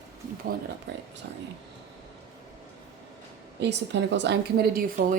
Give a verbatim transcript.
I'm pulling it up right, sorry. Ace of Pentacles, I'm committed to you fully.